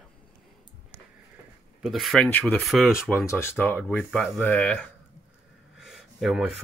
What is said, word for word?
But the French were the first ones I started with back there. They were my